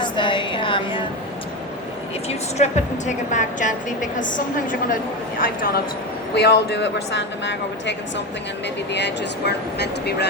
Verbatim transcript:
They, um, if you strip it and take it back gently, because sometimes you're going to, I've done it, we all do it, we're sanding back or we're taking something and maybe the edges weren't meant to be round.